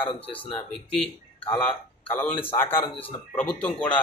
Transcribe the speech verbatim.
సాకారం చేసిన వ్యక్తి కళ కళలని సాకారం చేసిన ప్రభుత్వం కూడా